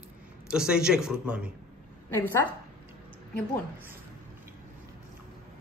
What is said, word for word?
Ăsta e jackfruit, mami. Ai gustat? E bun.